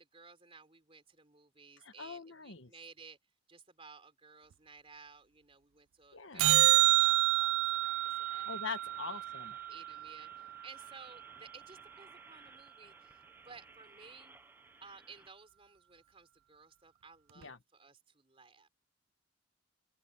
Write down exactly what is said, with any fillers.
the girls and I, we went to the movies, Oh, and we nice. made it just about a girls' night out. You know, we went to a Yeah. they had alcohol. We served al they served Oh, alcohol that's before awesome. eating meal, and so the it just depends upon the movie, but for me, uh, in those moments when it comes to girl stuff, I love Yeah. for us to laugh.